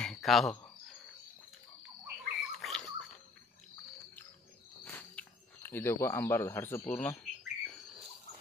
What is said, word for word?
खाओ। ये देखो अंबार झाड़ से पूर्ण